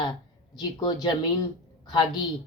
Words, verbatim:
जिको जमीन खागी